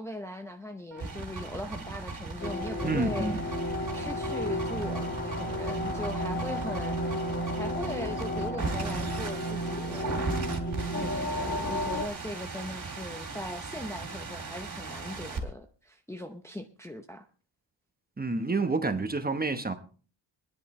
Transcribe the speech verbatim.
未来哪怕你就是有了很大的成就，你也不会失去自我的人，就还会很还会就回过头来做自己的那个。我觉得这个真的是在现代社会还是很难得的一种品质吧。嗯，因为我感觉这方面想